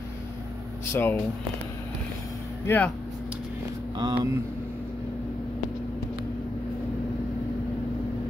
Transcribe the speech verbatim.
So, yeah. Um,